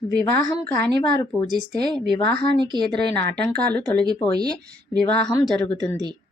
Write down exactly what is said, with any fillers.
వివాహం కానివారు పూజిస్తే వివాహానికి ఎదురైన ఆటంకాలు తొలగిపోయి వివాహం జరుగుతుంది.